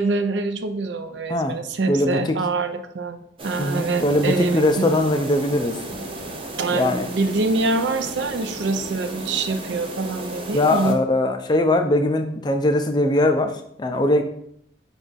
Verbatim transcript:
Mezeleri çok güzel oluyor İzmir'in. Ha, böyle Sebze butik ağırlıklı. Ha, evet, böyle butik bir evet. restorana da gidebiliriz. Yani Aynen. Bildiğim bir yer varsa hani şurası iş yapıyor falan dediğin ya iyi. e, şey var, Begüm'ün Tenceresi diye bir yer var. Yani oraya